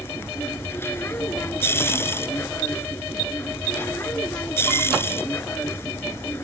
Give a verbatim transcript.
(no speech)